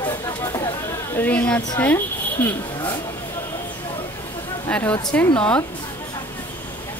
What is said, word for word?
ring আছে হুম আর হচ্ছে নথ